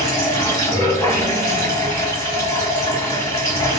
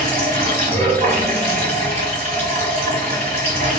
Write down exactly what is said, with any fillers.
(no speech)